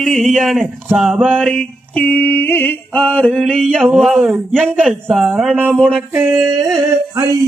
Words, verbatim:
சபரிக்கு அருளியவா எங்கள் சரணமுனக்கு ஐ